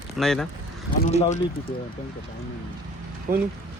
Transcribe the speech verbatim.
नाही ना, आणून लावली तिथे त्यांच्या कोणी